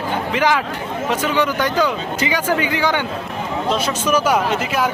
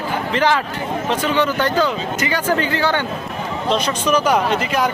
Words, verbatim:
বিরাট প্রচুর গরু, তাই তো? ঠিক আছে, বিক্রি করেন। দর্শক শ্রোতা, এদিকে আর